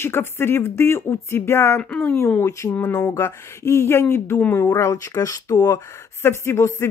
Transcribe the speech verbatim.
сревды у тебя, ну, не очень много. И я не думаю, Уралочка, что со всего